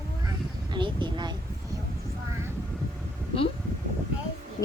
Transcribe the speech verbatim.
อันนี้สีอะไรอืม